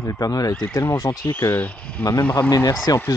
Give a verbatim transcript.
Le Père Noël a été tellement gentil qu'il m'a même ramené Nercé en plus